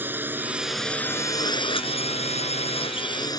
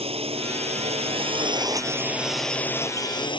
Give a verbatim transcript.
(no speech)